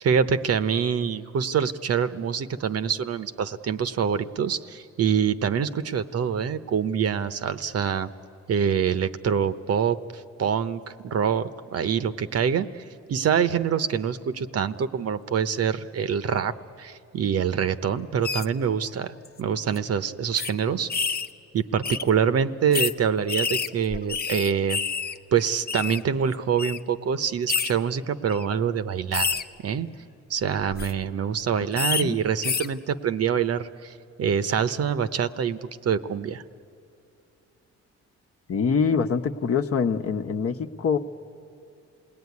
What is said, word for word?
Fíjate que a mí justo al escuchar música también es uno de mis pasatiempos favoritos y también escucho de todo, ¿eh? Cumbia, salsa, eh, electro, pop, punk, rock, ahí lo que caiga. Quizá hay géneros que no escucho tanto como lo puede ser el rap y el reggaetón, pero también me gusta, me gustan esas, esos géneros. Y particularmente te hablaría de que eh, pues también tengo el hobby un poco sí de escuchar música, pero algo de bailar, ¿eh? O sea, me, me gusta bailar y recientemente aprendí a bailar eh, salsa, bachata y un poquito de cumbia. Sí, bastante curioso. En, en, en México.